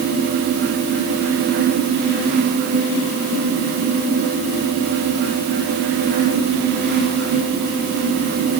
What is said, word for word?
(no speech)